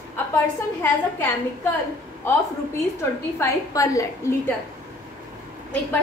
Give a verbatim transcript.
A person has a chemical of rupees twenty-five per liter. एक